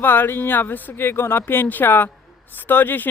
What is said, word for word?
Linia wysokiego napięcia sto dziesięć